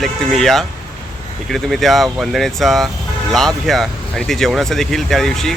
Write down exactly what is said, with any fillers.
तुम्ही या इकडे, तुम्ही त्या वंदनेचा लाभ घ्या आणि ती जेवणाचा देखील त्या दिवशी